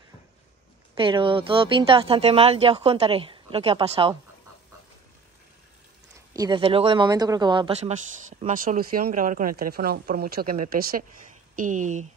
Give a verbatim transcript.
Pero todo pinta bastante mal, ya os contaré lo que ha pasado. Y desde luego de momento creo que va a ser más, más solución grabar con el teléfono, por mucho que me pese. Y,